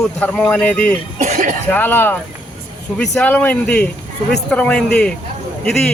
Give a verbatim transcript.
ధర్మం అనేది చాలా సువిశాలమైనది, సువిస్తరమైనది. ఇది